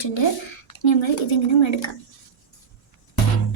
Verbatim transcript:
നമ്മൾ ഇതിങ്ങനെ എടുക്കാം.